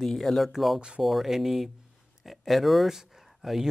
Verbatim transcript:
the alert logs for any errors. Uh,